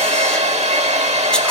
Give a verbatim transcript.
(no speech)